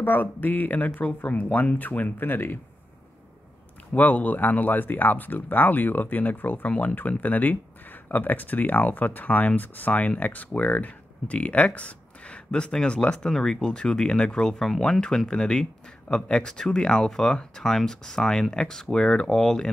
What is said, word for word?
about the integral from one to infinity? Well, we'll analyze the absolute value of the integral from one to infinity of x to the alpha times sine x squared dx. This thing is less than or equal to the integral from one to infinity of x to the alpha times sine x squared, all in